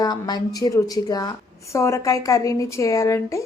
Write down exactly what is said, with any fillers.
మంచి రుచిగా సోరకాయ కర్రీని చేయాలంటే